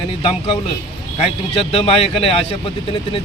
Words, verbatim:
आणि धमकावलं, काय तुमच्यात दम आहे का नाही, अशा पद्धतीने त्यांनी